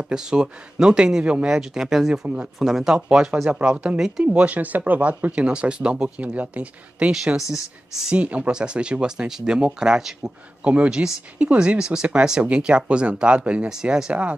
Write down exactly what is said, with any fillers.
a pessoa não tem nível médio, tem apenas nível fundamental, pode fazer a prova também, tem boa chance de ser aprovado, porque não, só estudar um pouquinho, já tem, tem chances sim, é um processo seletivo bastante democrático, como eu disse. Inclusive, se você conhece alguém que é aposentado pelo I N S S, ah,